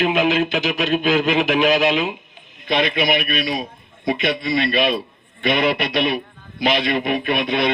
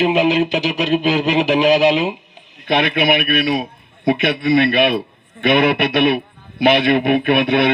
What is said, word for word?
అందరికీ ప్రతి ఒక్కరికి పేరు పేరున ధన్యవాదాలు. కార్యక్రమానికి నేను ముఖ్య అతిథిని కాదు, గౌరవ పెద్దలు మాజీ ఉప ముఖ్యమంత్రి